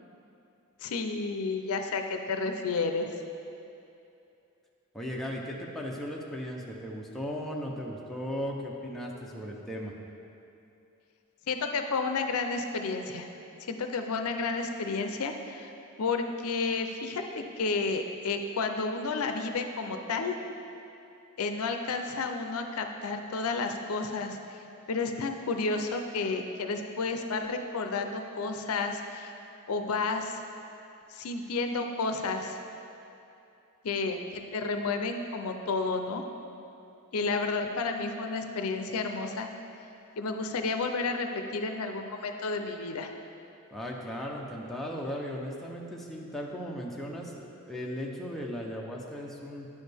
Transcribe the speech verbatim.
Sí, ya sé a qué te refieres. Oye, Gaby, ¿qué te pareció la experiencia? ¿Te gustó? ¿No te gustó? ¿Qué opinaste sobre el tema? Siento que fue una gran experiencia. Siento que fue una gran experiencia porque fíjate que eh, cuando uno la vive como tal, eh, no alcanza uno a captar todas las cosas, pero es tan curioso que, que después vas recordando cosas o vas sintiendo cosas que, que te remueven como todo, ¿no? Y la verdad para mí fue una experiencia hermosa que me gustaría volver a repetir en algún momento de mi vida. Ay, claro, encantado, Gaby. Honestamente, sí, tal como mencionas, el hecho de la ayahuasca es un